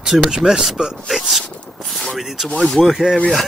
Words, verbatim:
Too much mess, but it's flowing into my work area.